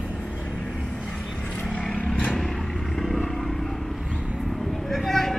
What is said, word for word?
(no speech)